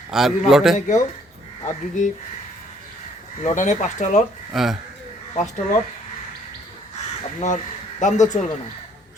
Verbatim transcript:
আর লটে কেউ আর যদি লটে নেই পাঁচটা লট হ্যাঁ পাঁচটা লট আপনার দাম তো চলবে না